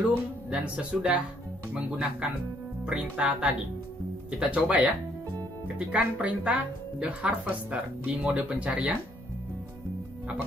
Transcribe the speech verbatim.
sebelum dan sesudah menggunakan perintah tadi. Kita coba ya. Ketikkan perintah the harvester di mode pencarian.